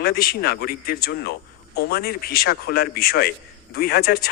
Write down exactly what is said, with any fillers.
বাংলাদেশি নাগরিকদের জন্য ওমানের ভিসা খোলার বিষয়ে দুই হাজার